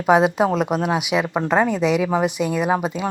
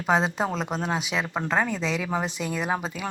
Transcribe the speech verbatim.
பார்த்துட்டு உங்களுக்கு வந்து நான் ஷேர் பண்ணுறேன். நீங்கள் தைரியமாகவே செய்யுங்க. இதெல்லாம் பார்த்தீங்கன்னா